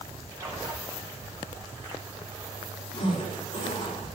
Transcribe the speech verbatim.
(no speech)